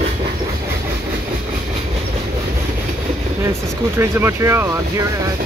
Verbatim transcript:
It's the School Trains of Montreal. I'm here at